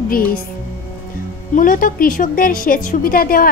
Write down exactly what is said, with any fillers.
Bridge. মূলত কৃষকদের সেচ সুবিধা দেওয়া